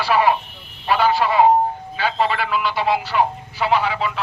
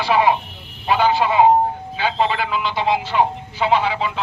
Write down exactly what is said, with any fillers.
সহ প্রধান সহ ন্যাট প্রভিডেন্ট ন্যূনতম অংশ সমাহারে বন্টন